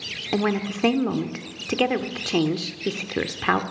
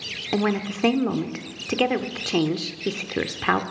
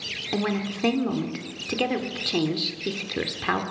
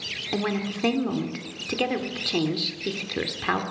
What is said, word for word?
And when at the same moment, together with the change, he secures power.